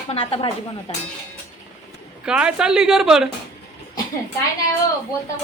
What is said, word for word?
पण आता भाजी बनवताना काय चालली गडबड काय नाही हो बोलता